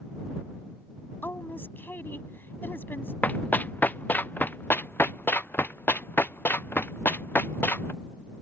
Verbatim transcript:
Oh, Miss Katie, it has been...